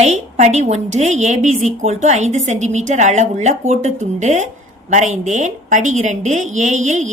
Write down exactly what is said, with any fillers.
படி ஒன்று AB is equal to ஐந்து சென்டிமீட்டர் அளவுள்ள கோட்டு துண்டு வரைந்தேன். படி இரண்டு ஏயில்